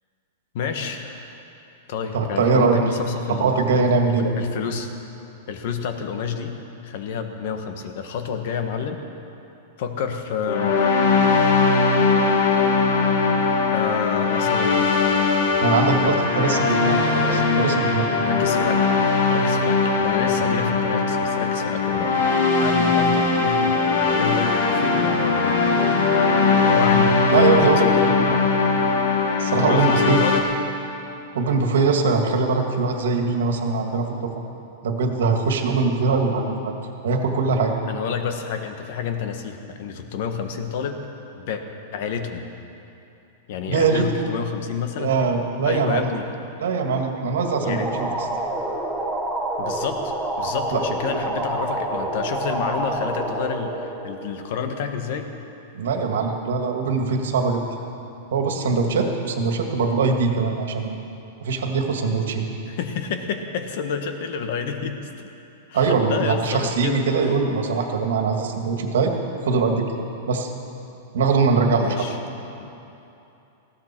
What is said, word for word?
ماشي. طيب طب يعني ايه ممكن رايك؟ الخطوات نصفصف. الجايه نعمل ايه بقى؟ الفلوس الفلوس بتاعت القماش دي خليها ب مية وخمسين. الخطوة الجاية يا معلم، فكر في آه مثلا. انا عندك دلوقتي انت لسه في الاكل، خلاص انت لسه في الاكل. ركز في الأكل، ركز في الأكل، أنا لسه جاي في الكلام، بس بس ركز في الأكل دلوقتي. أنا النهاردة ايوه فاهم قصدك. الصراحه ممكن مية وخمسين بوفيه، طالب. ممكن بوفيه يس يعني. خلي بالك في واحد زي مينا مثلا عندنا في الدفعه، ده بجد ده هيخش الاوبن بوفيه وه- هياكل كل حاجه. أنا هقول لك بس حاجة، أنت في حاجة أنت ناسيها، إن تلتمية وخمسين طالب بعائلتهم. يعني عندنا تلتمية وخمسين مثلا. لا لا يا أيوه يا معلم، ابني. لا يا معلم احنا نوزع يعني سندوتشات بس. بالظبط بالظبط، ما عشان كده انا حبيت اعرفك. ما انت شفت المعلومه خلتك تغير ال... ال... القرار بتاعك ازاي. لا يا معلم، لا لا اوبن بوفيه دي صعبه جدا. هو بص سندوتشات، والسندوتشات تبقى بالاي دي كمان عشان مفيش حد ياخد سندوتشين. سندوتشات ايه اللي بالاي دي يا اسطى؟ ايوه لا يا يعني اسطى مش شخص يجي كده. كده يقول لو سمحت يا جماعه انا عايز السندوتش بتاعي، خد الاي دي بتاعي بس، ناخده ما نرجعهوش حتى. ماشي.